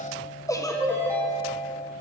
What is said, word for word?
(no speech)